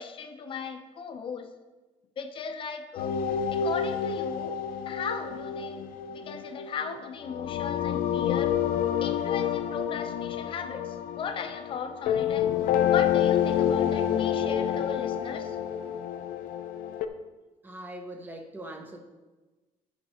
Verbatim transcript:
question to my co-host, which is like, uh, according to you, how do the we can say that how do the emotions and fear influence the procrastination habits? What are your thoughts on it, and what do you think about that? Please share with our listeners. I would like to answer